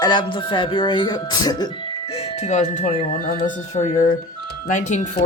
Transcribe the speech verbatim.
eleventh of February two thousand twenty-one, and this is for your nineteen forty